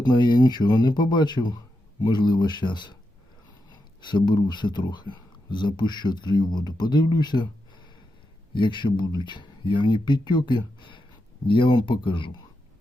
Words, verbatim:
Я нічого не побачив, можливо, зараз соберу все трохи, запущу, відкрию воду, подивлюся, якщо будуть явні підтоки, я вам покажу.